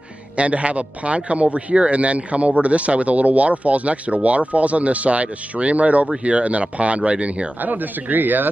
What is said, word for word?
and to have a pond come over here and then come over to this side with a little waterfalls next to it. A waterfalls on this side, a stream right over here, and then a pond right in here. I don't disagree, yeah.